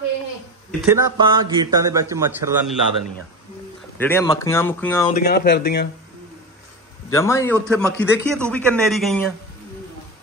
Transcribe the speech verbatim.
ਇੱਥੇ ਨਾ ਆਪਾਂ ਗੇਟਾਂ ਦੇ ਵਿੱਚ ਮੱਛਰਦਾਨੀ ਲਾ ਦੇਣੀ ਆ, ਜਿਹੜੀਆਂ ਮੱਖੀਆਂ ਮੁੱਖੀਆਂ ਆਉਂਦੀਆਂ ਫਿਰਦੀਆਂ ਜਮਾ ਹੀ। ਉੱਥੇ ਮੱਖੀ ਦੇਖੀਏ ਤੂੰ ਵੀ ਕਨੇਰੀ ਗਈ ਆ,